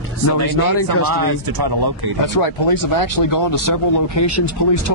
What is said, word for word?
So no, he's not in custody. To try to locate him. That's right. Police have actually gone to several locations. Police told